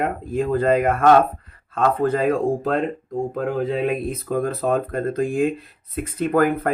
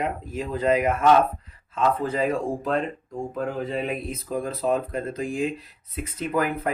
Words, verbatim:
ये हो जाएगा हाफ, हाफ हो जाएगा ऊपर, तो ऊपर हो जाएगा, इसको अगर सॉल्व करते तो ये सिक्सटी पॉइंट फाइव